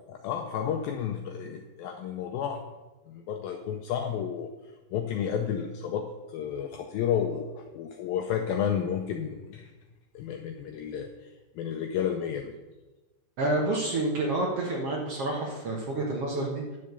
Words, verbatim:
آه، فممكن يعني الموضوع برضه هيكون صعب وممكن يؤدي لإصابات خطيرة و ووفاة كمان ممكن م من من ال من الرجالة المِيَّة دي. آآ بُص، يمكن آه أتّفق معاك بصراحة في في وجهة النظر دي.